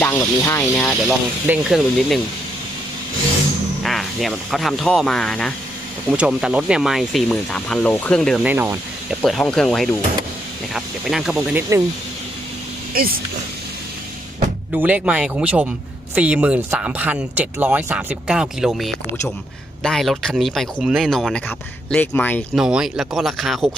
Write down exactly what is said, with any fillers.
ดังแบบนี้ให้นะฮะเดี๋ยวลองเร่งเครื่องดูนิดนึงอ่าเนี่ยเขาทำท่อมานะคุณผู้ชมแต่รถเนี่ยไม่ สี่หมื่นสามพัน โลเครื่องเดิมแน่นอนเดี๋ยวเปิดห้องเครื่องไว้ให้ดูนะครับเดี๋ยวไปนั่งข้างบนกันนิดนึงดูเลขไมล์คุณผู้ชม สี่หมื่นสามพันเจ็ดร้อยสามสิบเก้า กิโลเมตรคุณผู้ชมได้รถคันนี้ไปคุ้มแน่นอนนะครับเลขไมล์น้อยแล้วก็ราคาหก